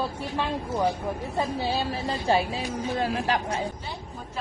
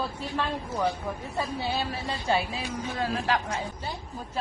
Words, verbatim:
một xi măng của của cái sân nhà em đã chảy lên mưa nó đọng lại đấy.